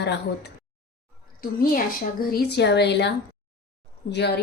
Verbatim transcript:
आहोत. तुम्ही अशा घरीच या वेळेला ज्वारी